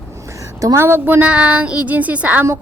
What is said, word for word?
Tumawag po na ang agency sa amo